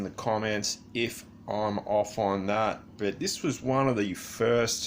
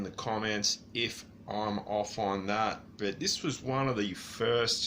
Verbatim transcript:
in the comments if I'm off on that, but this was one of the first